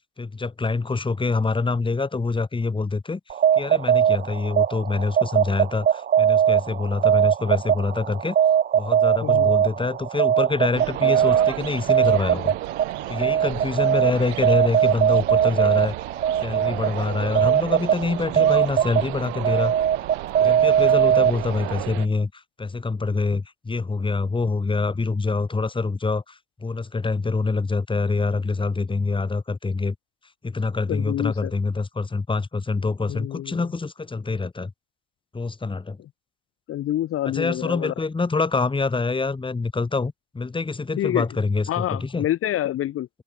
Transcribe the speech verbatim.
फिर जब क्लाइंट खुश होके हमारा नाम लेगा तो वो जाके ये बोल देते कि अरे मैंने किया था ये, वो तो मैंने उसको समझाया था, मैंने उसको ऐसे बोला था, मैंने उसको वैसे बोला था करके बहुत ज्यादा कुछ बोल देता है। तो फिर ऊपर के डायरेक्टर भी ये सोचते कि नहीं इसी ने करवाया होगा। तो यही कंफ्यूजन में रह रह के रह रह के बंदा ऊपर तक जा रहा है, सैलरी बढ़वा रहा है, और हम लोग अभी तक यहीं बैठे हैं भाई, ना सैलरी बढ़ा के दे रहा। जब भी अप्रेजल होता है बोलता भाई पैसे नहीं है, पैसे कम पड़ गए, ये हो गया वो हो गया, अभी रुक जाओ थोड़ा सा रुक जाओ। बोनस के टाइम पे रोने लग जाता है, अरे यार अगले साल दे देंगे, आधा कर देंगे, इतना कर देंगे उतना सही कर सर। देंगे, दस परसेंट, पांच परसेंट, दो परसेंट, कुछ ना कुछ उसका चलता ही रहता है, रोज का नाटक। कंजूस अच्छा आदमी यार है सुनो, बड़ा मेरे बड़ा। को एक ना थोड़ा काम याद आया यार, मैं निकलता हूँ, मिलते हैं किसी दिन, फिर ठीक है बात ठीक। करेंगे हाँ इसके ऊपर, हाँ ठीक है? मिलते हैं यार, बिल्कुल।